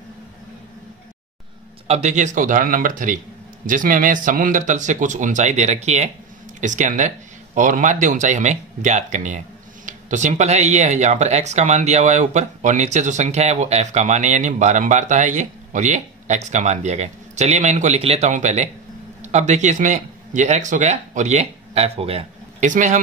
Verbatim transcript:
अब देखिए इसका उदाहरण नंबर थ्री, जिसमें हमें समुद्र तल से कुछ ऊंचाई दे रखी है इसके अंदर और माध्य ऊंचाई हमें ज्ञात करनी है। तो सिंपल है, ये है यहाँ पर x का मान दिया हुआ है ऊपर और नीचे जो संख्या है वो f का मान है, यानी बारंबारता है ये, और ये x का मान दिया गया। चलिए मैं इनको लिख लेता हूँ पहले। अब देखिए इसमें ये x हो गया और ये f हो गया। इसमें हम